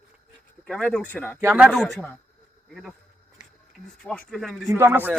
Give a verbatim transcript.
ক্যামেরাতে উঠছে না ক্যামেরাতে উঠছে না কিন্তু স্পষ্ট এখানে কিন্তু আমরা